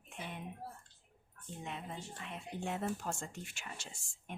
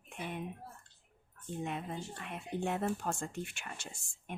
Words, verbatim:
ten, eleven. I have eleven positive charges and